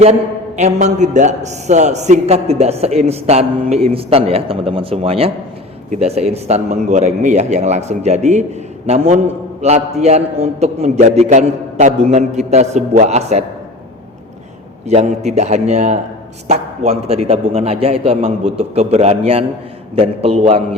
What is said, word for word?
Dan emang tidak sesingkat, tidak seinstan mie instan ya teman-teman semuanya. Tidak seinstan menggoreng mie ya yang langsung jadi. Namun latihan untuk menjadikan tabungan kita sebuah aset yang tidak hanya stuck uang kita di tabungan aja, itu emang butuh keberanian dan peluang